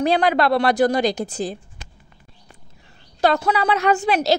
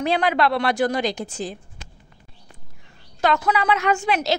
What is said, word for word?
আমি আমার বাবা মার জন্য রেখেছি। তখন আমার হাজব্যান্ড